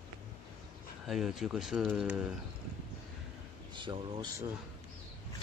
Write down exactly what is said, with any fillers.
还有这个是小螺丝。